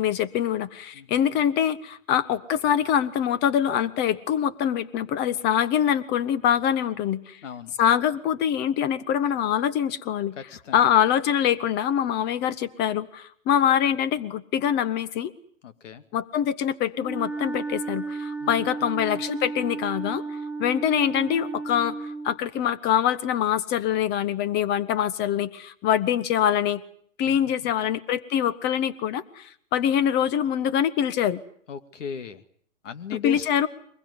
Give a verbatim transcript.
మీరు చెప్పింది గూడా. ఎందుకంటే ఆహ్, ఒక్కసారిగా అంత మోతాదులో అంత ఎక్కువ మొత్తం బెట్టినప్పుడు అది సాగిందనుకోండి బాగానే ఉంటుంది. అవును. సాగకపోతే ఏంటి అనేది కూడా మనం ఆలోచించుకోవాలి. ఆ ఖచ్చితంగా. ఆలోచన లేకుండా మా మామయ్య గారు చెప్పారు. మా వారేంటంటే గుడ్డిగా నమ్మేసి ఓకే. మొత్తం తెచ్చిన పెట్టుబడి మొత్తం పెట్టేశారు. పైగా తొంభై లక్షలు పెట్టింది కాగా, వెంటనే ఏంటంటే ఒక అక్కడికి మనకు కావాల్సిన మాస్టర్‌లని గానివ్వండి, వంట మాస్టర్‌లని, వడ్డించే వాళ్ళని, క్లీన్ చేసే వాళ్ళని ప్రతి ఒక్కళ్ళని కూడా పదిహేను రోజులు ముందుగానే పిలిచారు. ఓకే. అన్ని డేస్ పిలిచారు.